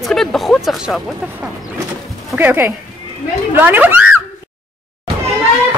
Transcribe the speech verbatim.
צריכים להיות בחוץ עכשיו, what the fuck. אוקיי, אוקיי. לא, אני רוצה...